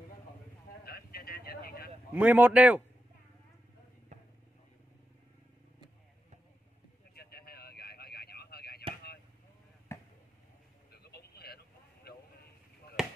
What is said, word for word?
mười một đều.